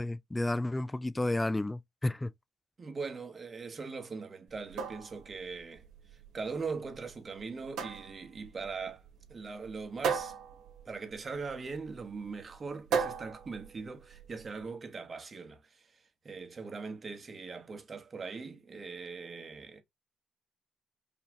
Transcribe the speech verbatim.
de, de darme un poquito de ánimo. Bueno, eh, eso es lo fundamental. Yo pienso que cada uno encuentra su camino y, y para la- lo más, para que te salga bien, lo mejor es estar convencido y hacer algo que te apasiona. Eh, seguramente si apuestas por ahí, eh,